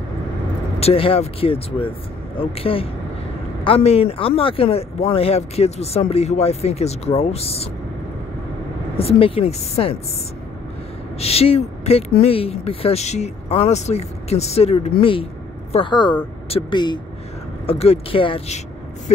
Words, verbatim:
to have kids with, okay? I mean, I'm not going to want to have kids with somebody who I think is gross. Doesn't make any sense. She picked me because she honestly considered me, for her, to be a good catch